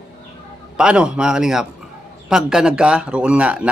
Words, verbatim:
Paano mga kalingap? Pagka nagkaroon nga